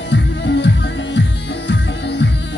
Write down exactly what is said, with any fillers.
(no speech)